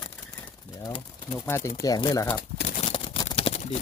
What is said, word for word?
เดี๋ยวยกมาแจงๆเลยเหรอครับดิน